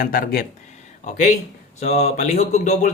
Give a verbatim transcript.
target. Okay? So palihog kog double